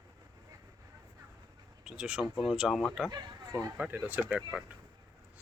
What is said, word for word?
এটা যে সম্পূর্ণ জামাটা ফ্রন্ট পার্ট, এটা হচ্ছে ব্যাক পার্ট।